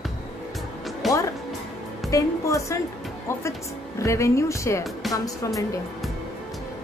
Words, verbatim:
or ten percent of its revenue share comes from India.